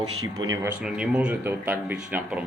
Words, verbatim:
ponieważ no nie może to tak być naprawdę.